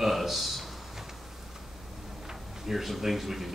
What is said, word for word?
us, here's some things we can do.